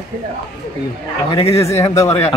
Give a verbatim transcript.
അവനെ എന്താ പറയാ